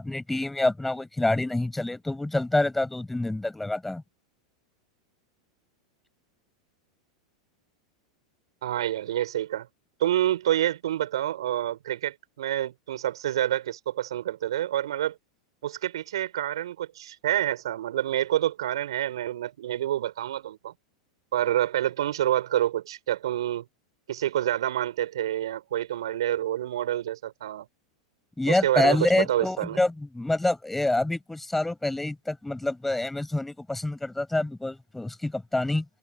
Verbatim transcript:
अपनी टीम या अपना कोई खिलाड़ी नहीं चले तो वो चलता रहता दो तीन दिन तक लगातार। हाँ यार, ये सही कहा। तुम तो ये तुम बताओ, क्रिकेट में तुम सबसे ज्यादा किसको पसंद करते थे, और मतलब उसके पीछे कारण कुछ है ऐसा? मतलब मेरे को तो कारण है, मैं मैं, मैं भी वो बताऊंगा तुमको। पर पहले तुम शुरुआत करो कुछ। क्या तुम किसी को ज्यादा मानते थे, या कोई तुम्हारे लिए रोल मॉडल जैसा था? यार उसके बारे में कुछ पहले बताओ तो विस्तार में। जब मतलब ए, अभी कुछ सालों पहले ही तक मतलब एम एस धोनी को पसंद करता था बिकॉज उसकी कप्तानी